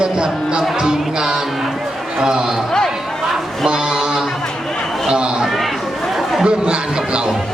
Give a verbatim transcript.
ทำนำทีมงานมาร่วมงานกับเรา